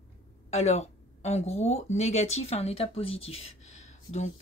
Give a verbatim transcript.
Alors, en gros, négatif à un état positif. Donc,